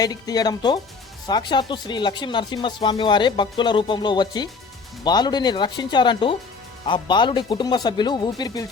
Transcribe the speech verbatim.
బయటికి తీయడంతో సాక్షాత్తు శ్రీ లక్ష్మీ నరసింహస్వామి వారే భక్తుల రూపంలో వచ్చి బాలుడిని రక్షించారంటూ ఆ బాలుడి కుటుంబ సభ్యులు ఊపిరి పీల్చు